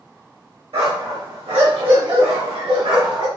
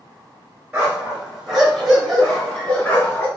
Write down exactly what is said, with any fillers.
(no speech)